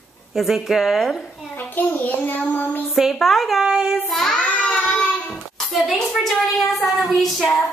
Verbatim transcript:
Is it good? Yeah, I can eat it now, Mommy. Say bye, guys. Bye. So thanks for joining us on the Wii Chef.